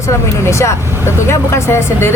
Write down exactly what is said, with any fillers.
Islam Indonesia. Tentunya bukan saya sendiri